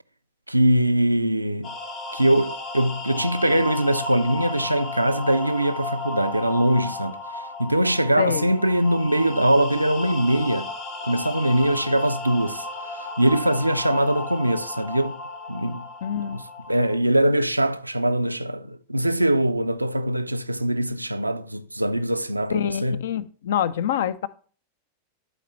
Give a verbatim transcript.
que, que eu, eu, eu tinha que pegar eles na escolinha, deixar em casa, daí eu ia pra faculdade, era longe, sabe? Então eu chegava Sei. sempre no meio da aula dele, era uma e meia, começava uma e meia, eu chegava às duas. E ele fazia a chamada no começo, sabe? E, eu, Hum. é, e ele era meio chato, chamada não deixava. Não sei se o, na tua faculdade tinha essa questão de lista de chamada dos, dos amigos assinar pra você. Sim. Não, demais, tá?